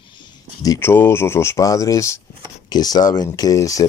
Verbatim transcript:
Dichosos los padres que saben qué es ser